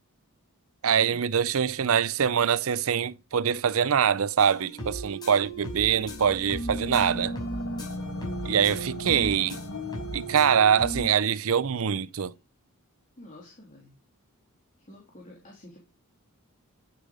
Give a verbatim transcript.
Aí ele me deixa uns finais de semana assim, sem poder fazer nada, sabe? Tipo assim, não pode beber, não pode fazer nada. E aí eu fiquei. E, cara, assim, aliviou muito. Nossa, velho. Que loucura. Assim, que